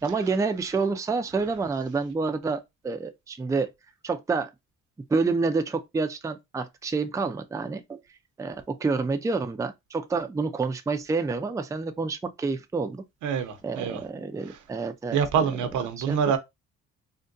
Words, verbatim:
Ama gene bir şey olursa söyle bana. Hani ben bu arada e, şimdi çok da bölümle de çok bir açıdan artık şeyim kalmadı. Hani e, okuyorum ediyorum da çok da bunu konuşmayı sevmiyorum ama seninle konuşmak keyifli oldu. Eyvallah, E, eyvallah. evet, evet, Yapalım, e, yapalım. şey yapalım. Bunlara